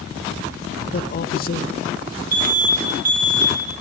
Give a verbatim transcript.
But also